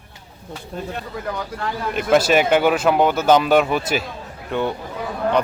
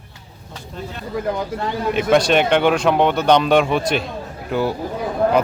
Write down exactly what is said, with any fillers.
এই পাশে একটা গরু সম্ভবত দাম দর হচ্ছে, একটু